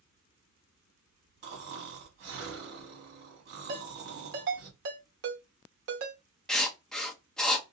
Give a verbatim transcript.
(no speech)